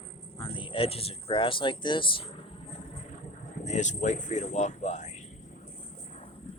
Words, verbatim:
on the edges of grass like this, and they just wait for you to walk by.